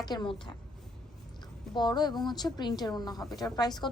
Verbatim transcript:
ব্ল্যাকের মধ্যে বড় এবং হচ্ছে প্রিন্টের ওড়না হবে। এটার প্রাইস কত?